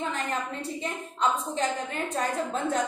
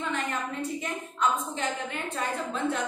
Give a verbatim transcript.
बनाई आपने, ठीक है। आप उसको क्या कर रहे हैं, चाय जब बन जाती